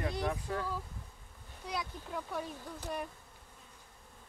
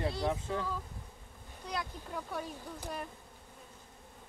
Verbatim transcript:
Jak zawsze. Tu jaki propolis duży.